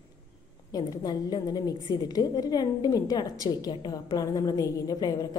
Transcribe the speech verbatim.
എന്നിട്ട് നല്ലൊന്നും മിക്സ് ചെയ്തിട്ട് ഒരു രണ്ട് മിനിറ്റ് അടച്ചു വെക്കുക കേട്ടോ. അപ്പോഴാണ് നമ്മുടെ നെയ്യിൻ്റെ ഫ്ലേവറൊക്കെ